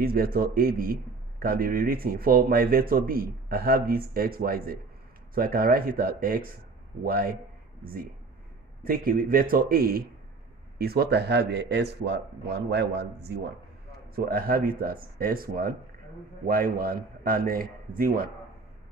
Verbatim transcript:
this vector A B can be rewritten. For my vector B, I have this x, y, z. So I can write it as x, y, z. Take away vector A is what I have here, s one, y one, z one. So I have it as s one, y one, and uh, z one.